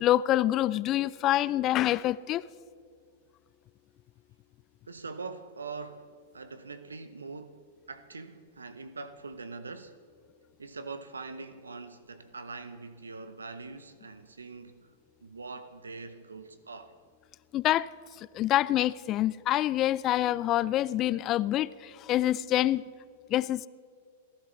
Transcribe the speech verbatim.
local groups. Do you find them effective? Some of are uh, definitely more active and impactful than others. It's about finding ones that align with your values and seeing what their goals are. That that makes sense. I guess I have always been a bit resistant, resistant